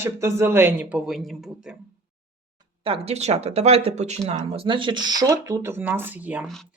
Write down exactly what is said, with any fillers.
начебто зелені повинні бути. Так, дівчата, давайте починаємо. Значить, що тут в нас є?